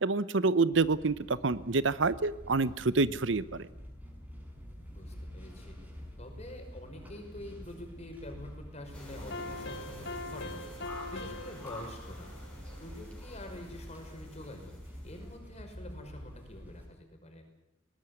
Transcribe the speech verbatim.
এবং ছোট উদ্যোগও কিন্তু তখন যেটা হয় যে অনেক দ্রুতই ছড়িয়ে পড়ে। বুঝতে পেরেছি। তবে অনেকেই তো এই প্রযুক্তি ব্যবহার করতে আসলে অতটা স্বাচ্ছন্দ্য বোধ করে না। বিশেষ করে বয়স্করা। প্রযুক্তি আর এই যে সরাসরি যোগাযোগ, এর মধ্যে আসলে ভারসাম্যটা কিভাবে রাখা যেতে পারে?